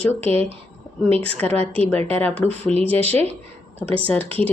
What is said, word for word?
જો કે મિક્સ કરવાથી બટર આપણું ફૂલી જશે. તો આપણે સરખી